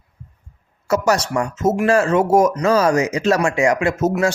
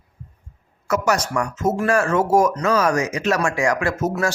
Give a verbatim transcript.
કપાસમાં ફૂગના રોગો ન આવે એટલા માટે આપણે ફૂગનાશક